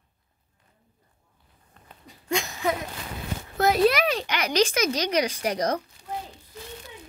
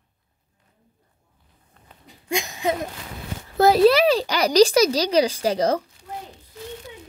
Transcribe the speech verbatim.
But yay! At least I did get a stego.